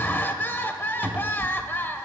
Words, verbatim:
(no speech)